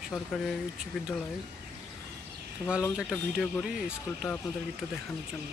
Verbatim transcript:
সরকারি উচ্চ বিদ্যালয়। তো ভাবলাম যে একটা ভিডিও করি স্কুলটা আপনাদেরকে একটু দেখানোর জন্য।